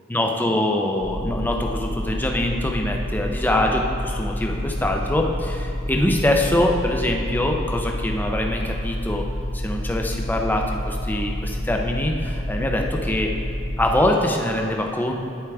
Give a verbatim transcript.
noto, no, noto questo tuo atteggiamento, mi mette a disagio per questo motivo e quest'altro. E lui stesso, per esempio, cosa che non avrei mai capito se non ci avessi parlato in questi, in questi termini, eh, mi ha detto che a volte se ne rendeva conto,